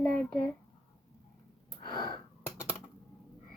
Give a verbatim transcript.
Nerede?